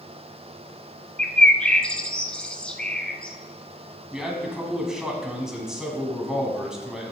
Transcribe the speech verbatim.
We added a couple of shotguns and several revolvers to my